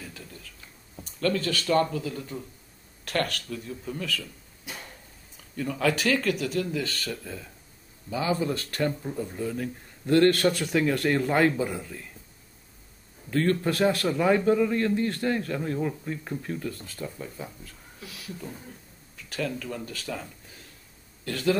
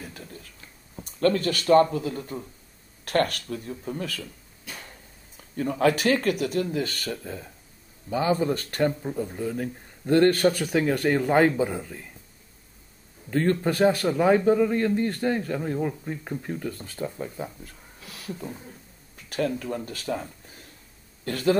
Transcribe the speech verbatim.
into this. Let me just start with a little test, with your permission. You know, I take it that in this uh, uh, marvelous temple of learning, there is such a thing as a library. Do you possess a library in these days? I know you all read computers and stuff like that, which don't pretend to understand. Is there